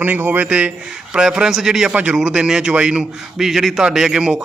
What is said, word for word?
ਹੋਵੇ ਤੇ ਪ੍ਰੈਫਰੈਂਸ ਜਿਹੜੀ ਆਪਾਂ ਜ਼ਰੂਰ ਦਿੰਦੇ ਹਾਂ ਚਵਾਈ ਨੂੰ ਵੀ ਜਿਹੜੀ ਤੁਹਾਡੇ ਅੱਗੇ ਮੁੱਖ